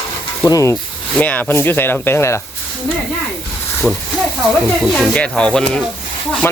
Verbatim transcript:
คุณแม่เพิ่นอยู่ไสล่ะไปทางไหนล่ะแม่ใหญ่คุณคุณคุณแก่เฒ่าเพิ่น